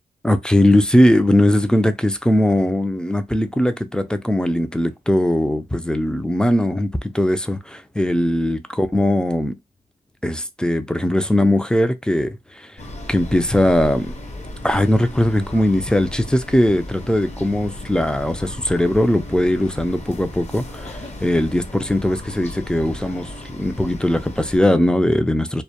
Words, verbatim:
Ok, Lucy, bueno, se cuenta que es como una película que trata como el intelecto, pues, del humano, un poquito de eso, el cómo, este, por ejemplo, es una mujer que, que empieza, ay, no recuerdo bien cómo inicia, el chiste es que trata de cómo la, o sea, su cerebro lo puede ir usando poco a poco, el diez por ciento ves que se dice que usamos un poquito la capacidad, ¿no? De, de nuestros